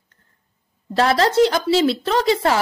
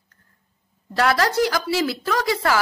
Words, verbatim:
दादाजी अपने मित्रों के साथ